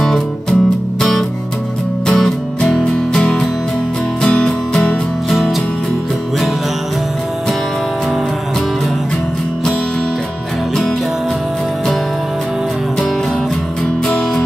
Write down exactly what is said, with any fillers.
(no speech)